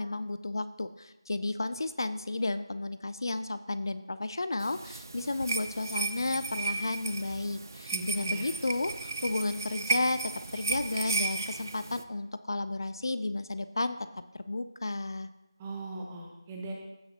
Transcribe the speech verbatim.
memang butuh waktu. Jadi konsistensi dalam komunikasi yang sopan dan profesional bisa membuat suasana perlahan membaik. Dengan begitu, hubungan kerja tetap terjaga dan kesempatan untuk kolaborasi di masa depan tetap terbuka. Oh, oke deh.